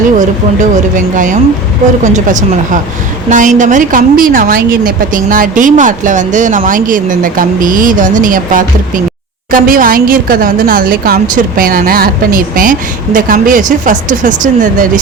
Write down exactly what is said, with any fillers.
ஒரு பூண்டு, ஒரு வெங்காயம், ஒரு கொஞ்சம் பச்சை மிளகா. நான் இந்த மாதிரி கம்பி நான் வாங்கியிருந்தேன் பார்த்தீங்கன்னா, டிமார்ட்டில் வந்து நான் வாங்கியிருந்தேன் இந்த கம்பி. இதை வந்து நீங்கள் பார்த்துருப்பீங்க. கம்பி வாங்கியிருக்கிறத வந்து நான் அதிலே காமிச்சிருப்பேன், நான் ஆட் பண்ணியிருப்பேன். இந்த கம்பியை வச்சு ஃபஸ்ட்டு ஃபஸ்ட்டு இந்த